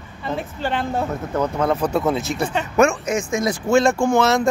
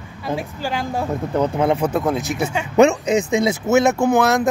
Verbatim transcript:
Ando explorando. Ahorita te voy a tomar la foto con el chicle. Bueno, este, en la escuela, ¿cómo anda?